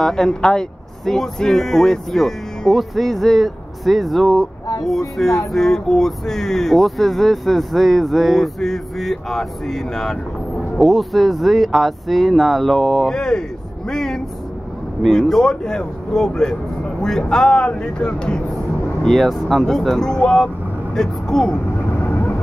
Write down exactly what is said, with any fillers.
Uh, and I see, sing with you. Usizi, sizu. Usizi, usizi. Usizi, sizizi. Usizi, asinalo. Usizi, asinalo. Yes, means, means we don't have problems. We are little kids. Yes, understand. Who grew up at school.